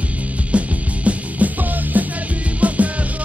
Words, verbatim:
(no speech)